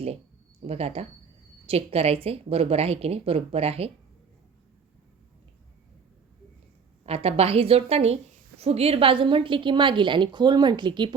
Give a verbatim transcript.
बघा आता चेक करायचे बरोबर आहे की नाही. बरोबर आहे. आता बाही जोडताना फुगीर बाजू म्हटली की मागील आणि खोल म्हटली की